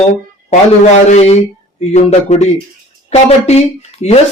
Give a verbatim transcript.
పాలువారై ఉండకుడి. కాబట్టి